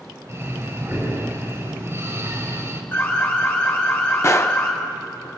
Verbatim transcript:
(no speech)